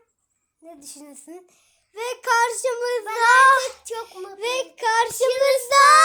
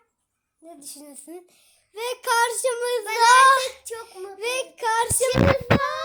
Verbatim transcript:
Ne düşünüyorsun? Ve karşımızda ve karşımızda